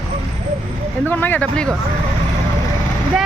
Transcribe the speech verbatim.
ఎందుకున్నా డబ్బులు ఇగో